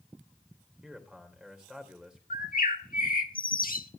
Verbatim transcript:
Hereupon Aristobulus